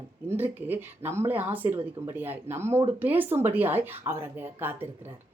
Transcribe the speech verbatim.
இன்றைக்கு நம்மளை ஆசீர்வதிக்கும்படியாய், நம்மோடு பேசும்படியாய் அவர் அங்கே காத்திருக்கிறார்.